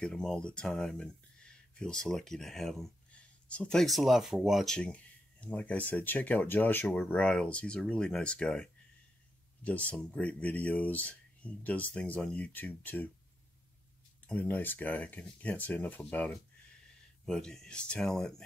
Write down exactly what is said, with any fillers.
get them all the time and feel so lucky to have them. So thanks a lot for watching. And like I said, check out Joshua Riles. He's a really nice guy. He does some great videos. He does things on YouTube too. I'm a nice guy. I can't say enough about him. But his talent